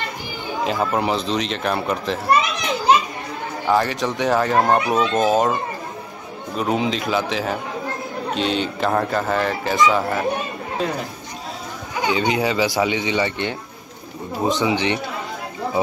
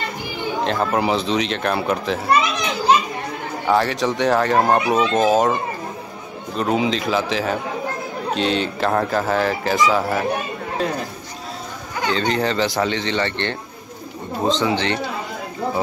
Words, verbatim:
यहाँ पर मजदूरी के काम करते हैं। आगे चलते हैं, आगे हम आप लोगों को और रूम दिखलाते हैं कि कहाँ का है, कैसा है। ये भी है वैशाली ज़िला के भूषण जी।